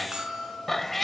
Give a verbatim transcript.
(no speech)